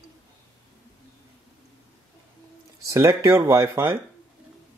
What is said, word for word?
Select your Wi-Fi.